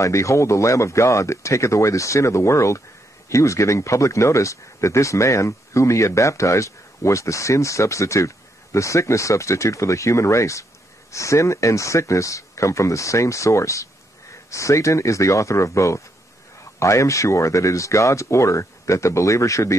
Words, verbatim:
And behold, the Lamb of God that taketh away the sin of the world, he was giving public notice that this man, whom he had baptized, was the sin substitute, the sickness substitute for the human race. Sin and sickness come from the same source. Satan is the author of both. I am sure that it is God's order that the believer should be